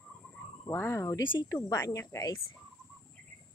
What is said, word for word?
Wow, di situ banyak guys.